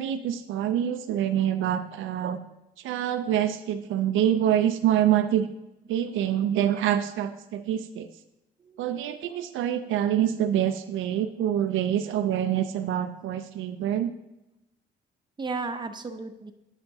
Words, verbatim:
The stories learning about a child rescued from labor is more motivating than abstract statistics. Well, do you think storytelling is the best way to raise awareness about forced labor? Yeah, absolutely.